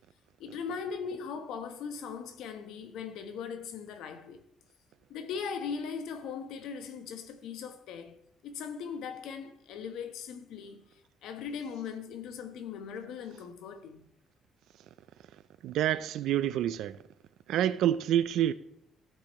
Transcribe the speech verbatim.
It reminded me how powerful sounds can be when delivered it's in the right way. The day I realized a home theater isn't just a piece of tech, it's something that can elevate simply everyday moments into something memorable and comforting. That's beautifully said. And I completely